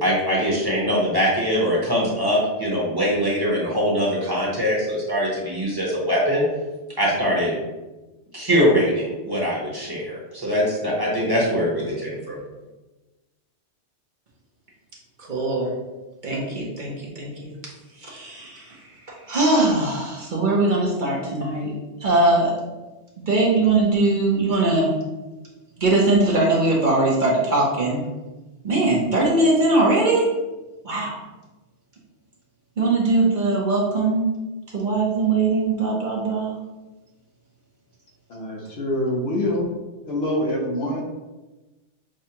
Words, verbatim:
I I get shamed on the back end or it comes up, you know, way later in a whole 'nother context, so it started to be used as a weapon, I started curating what I would share. So that's that I think that's where it really came from. Cool. Thank you, thank you, thank you. So where are we gonna start tonight? Uh, Babe, you wanna do, you wanna get us into it? I know we have already started talking. Man, thirty minutes in already? Wow. You wanna do the welcome to wives in waiting, blah, blah, blah? I sure will. Hello, everyone.